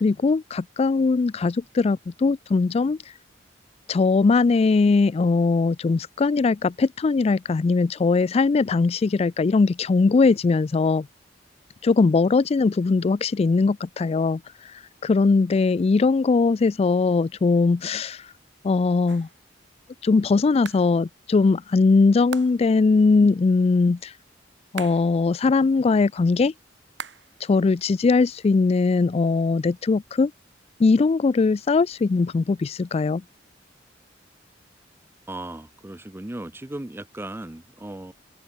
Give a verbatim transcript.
그리고 가까운 가족들하고도 점점 저만의 어 좀 습관이랄까 패턴이랄까 아니면 저의 삶의 방식이랄까 이런 게 견고해지면서 쪼금 멀어지는 부분도 확실히 있는 것 같아요. 그런데 이런 것에서 좀 어 좀 벗어나서 좀 안정된 음 어 사람과의 관계? 저를 지지할 수 있는 어 네트워크? 이런 거를 쌓을 수 있는 방법이 있을까요? 아 그러시군요. 지금 약간 어